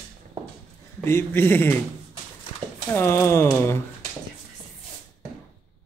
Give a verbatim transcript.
Bibi. Oh.